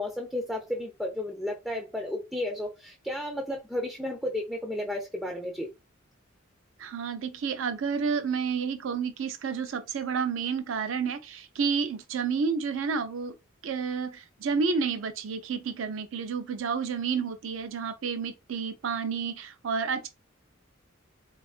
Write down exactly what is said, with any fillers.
मौसम के हिसाब से भी प जो लगता है प उगती है सो क्या मतलब भविष्य में हमको देखने को मिलेगा इसके बारे में? जी। हाँ, देखिए अगर मैं यही कहूँगी कि इसका जो सबसे बड़ा मेन कारण है कि ज़मीन जो है ना वो क ज़मीन नहीं बची है खेती करने के लिए, जो उपजाऊ ज़मीन होती है, जहाँ पे मिट्टी, पानी और अच